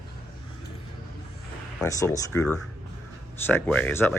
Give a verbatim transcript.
Nice little scooter. Segway, is that like